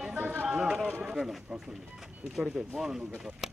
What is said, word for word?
ఇక్కడికి బాగుంది.